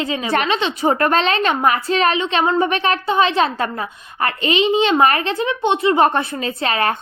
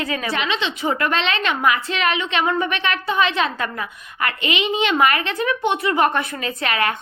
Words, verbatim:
জানো তো ছোটবেলায় না মাছের আলু কেমন ভাবে কাটতে হয় জানতাম না, আর এই নিয়ে মায়ের কাছে আমি প্রচুর বকা শুনেছি। আর